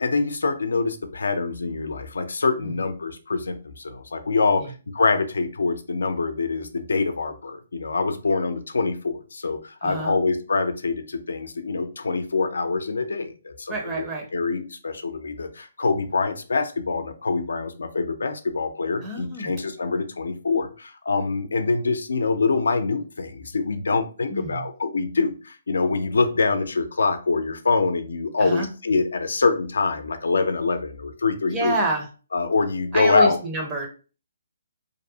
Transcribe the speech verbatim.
And then you start to notice the patterns in your life, like certain Mhm. numbers present themselves. Like we all Yeah. gravitate towards the number that is the date of our birth. You know, I was born on the twenty-fourth, so I've Uh-huh. always gravitated to things that, you know, twenty-four hours in a day. That's Right, something right, that's right. very special to me. The Kobe Bryant's basketball, no, Kobe Bryant was my favorite basketball player. He Oh. changed his number to twenty-four. Um, and then just, you know, little minute things that we don't think Mhm. about, but we do. You know, when you look down at your clock or your phone and you always Uh-huh. see it at a certain time, like eleven eleven or three three three, Yeah. uh, or you I go always out. remember.